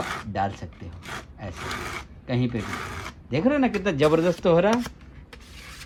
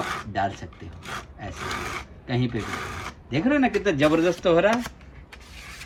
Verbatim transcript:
डाल सकते हो ऐसे कहीं पे भी। देख रहे हो ना कितना ज़बरदस्त हो रहा है।